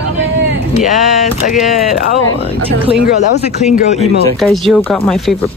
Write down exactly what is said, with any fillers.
Yes, again. Oh, clean girl. That was a clean girl emo. Guys, Joe got my favorite